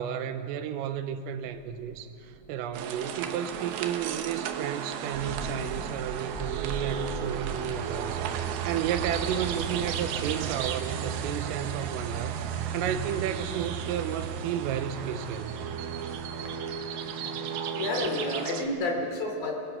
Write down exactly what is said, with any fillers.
And hearing all the different languages around you, people speaking English, French, Spanish, Chinese, Arabic, Hindi, and so many others. And yet everyone looking at the same tower with the same sense of wonder. And I think that atmosphere must feel very special. Yeah, yeah, I think that mix of cul-